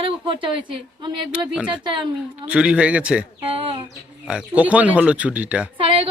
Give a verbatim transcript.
খরচা হয়েছে, আমি এগুলো বিচার চাই। আমি চুরি হয়ে গেছে। হ্যাঁ। আর কখন হলো চুরিটা? সাড়ে